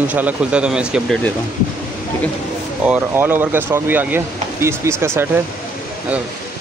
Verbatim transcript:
इंशाल्लाह खुलता है तो मैं इसकी अपडेट देता हूँ, ठीक है। और ऑल ओवर का स्टॉक भी आ गया, पीस पीस का सेट है।